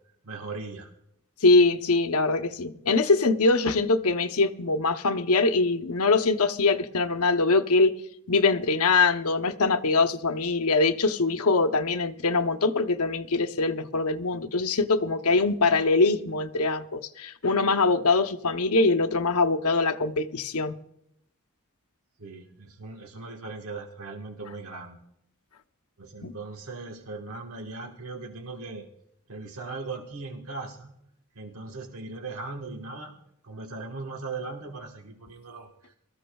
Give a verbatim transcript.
mejoría. Sí, sí, la verdad que sí. En ese sentido, yo siento que Messi es como más familiar y no lo siento así a Cristiano Ronaldo. Veo que él vive entrenando, no es tan apegado a su familia. De hecho, su hijo también entrena un montón porque también quiere ser el mejor del mundo. Entonces siento como que hay un paralelismo entre ambos. Uno más abocado a su familia y el otro más abocado a la competición. Sí, es, un- es una diferencia de- realmente muy grande. Pues entonces, Fernanda, ya creo que tengo que revisar algo aquí en casa. Entonces te iré dejando y nada, conversaremos más adelante para seguir poniéndolo